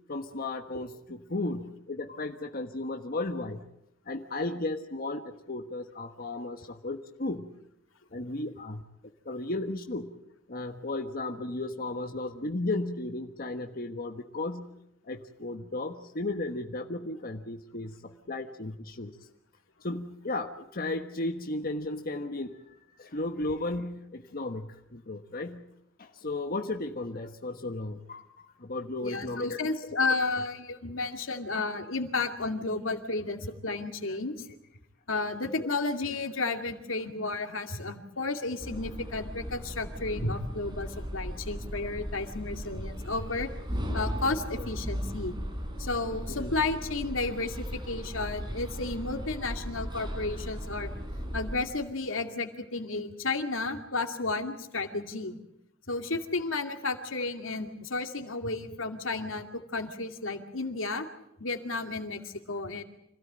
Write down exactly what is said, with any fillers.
From smartphones to food, it affects the consumers worldwide. And I'll guess small exporters are farmers suffers too. And we are. That's the real issue. Uh, for example, U S farmers lost billions during China trade war because export dropped. Similarly, developing countries face supply chain issues. So yeah, trade trade chain tensions can be slow global economic growth, right? So what's your take on that for so long about global Yeah, so economic? since uh, you mentioned uh, impact on global trade and supply chains, uh, the technology-driven trade war has uh, forced a significant reconstructing of global supply chains, prioritizing resilience over uh, cost efficiency. So, supply chain diversification, it's a multinational corporations are aggressively executing a China plus one strategy. So, shifting manufacturing and sourcing away from China to countries like India, Vietnam, and Mexico. And